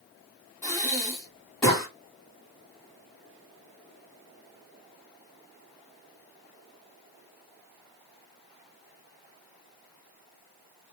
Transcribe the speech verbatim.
(no speech)